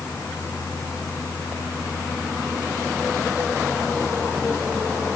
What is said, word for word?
(no speech)